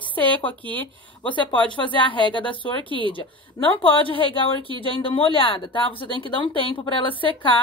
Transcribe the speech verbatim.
seco aqui, você pode fazer a rega da sua orquídea. Não pode regar a orquídea ainda molhada, tá? Você tem que dar um tempo para ela secar